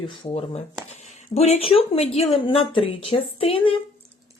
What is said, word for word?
форми. Бурячок ми ділимо на три частини